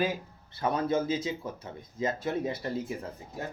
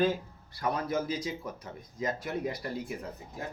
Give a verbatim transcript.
সাবান জল দিয়ে চেক করতে হবে যে অ্যাকচুয়ালি গ্যাসটা লিকেজ আছে।